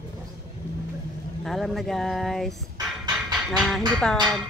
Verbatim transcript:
Paalam na guys. Ah, hindi pa